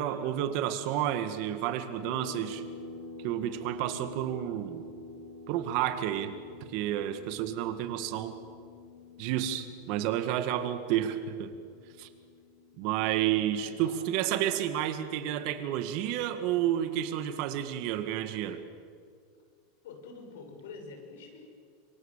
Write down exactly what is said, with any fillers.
houve alterações e várias mudanças que o Bitcoin passou por um, por um hack aí, que as pessoas ainda não têm noção disso, mas elas já já vão ter. Mas tu, tu quer saber assim, mais entender a tecnologia ou em questão de fazer dinheiro, ganhar dinheiro?